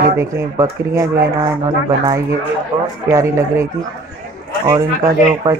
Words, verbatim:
ये देखें बकरियां जो है ना इन्होंने बनाई है, बहुत प्यारी लग रही थी। और इनका जो ऊपर